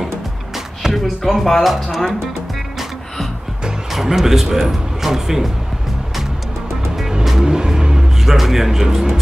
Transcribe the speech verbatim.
She was gone by that time. I remember this bit. I'm trying to think. She's revving the engines.